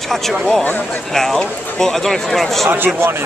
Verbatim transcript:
touch at one now, but I don't know if we're going to have some good one.